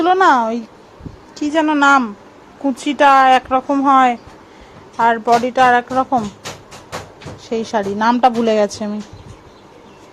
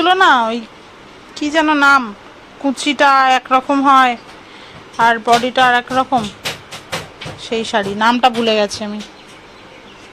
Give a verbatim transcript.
না ওই কি যেন নাম, কুচিটা একরকম হয় আর বডিটা আর একরকম, সেই শাড়ি নামটা ভুলে গেছি আমি।